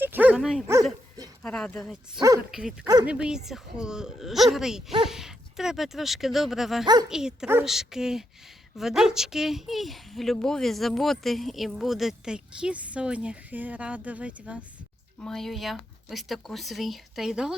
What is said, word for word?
Тільки вона і буде радувати. Суперквітка. Не боїться холоду, жари. Треба трошки добрива і трошки водички, і любові, заботи. І будуть такі соняхи радувати вас. Маю я ось таку свій тайдал.